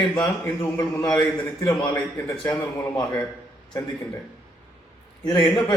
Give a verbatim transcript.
தான் இன்று உங்கள் முன்னாலே இந்த நித்திர மாலை என்ற சேனல் மூலமாக சந்திக்கின்றேன். இதில் என்ன